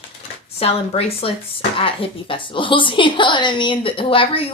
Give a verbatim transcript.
selling bracelets at hippie festivals. You know what I mean? Whoever you